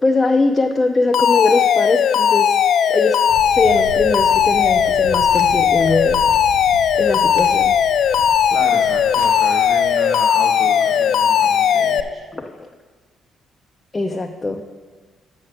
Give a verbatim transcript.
Pues ahí ya todo empieza con lo de los pares, entonces ellos serían los primeros que tendrían que ser más conscientes de esa situación. Claro, exacto, a través de una autoeducación, básicamente. Exacto.